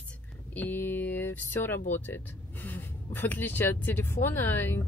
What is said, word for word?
есть, и все работает. В отличие от телефона,